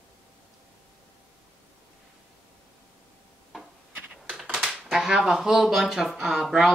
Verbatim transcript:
I have a whole bunch of uh, brown